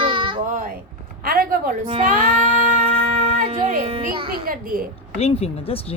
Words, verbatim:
বয় আরেকবার বলো সা জোরে রিং ফিঙ্গার দিয়ে রিং ফিঙ্গার জাস্ট